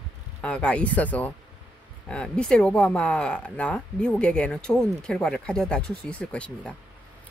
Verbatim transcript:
있어서 미셀 오바마나 미국에게는 좋은 결과를 가져다 줄 수 있을 것입니다.